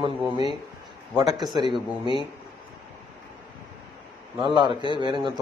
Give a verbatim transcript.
பூமி, வடக்கு சரிவு பூமி நல்லா இருக்கு. வேணுங்க